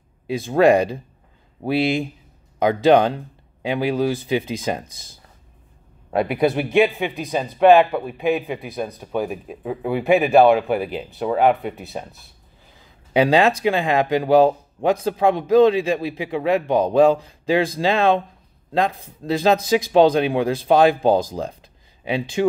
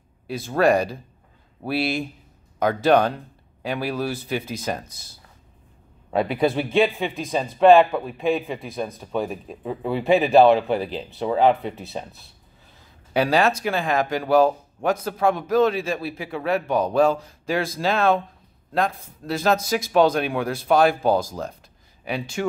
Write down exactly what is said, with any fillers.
is red, we are done and we lose fifty cents. Right? Because we get fifty cents back, but we paid fifty cents to play the we paid a dollar to play the game. So we're out fifty cents. And that's going to happen. Well, what's the probability that we pick a red ball? Well, there's now not there's not six balls anymore. There's five balls left. And two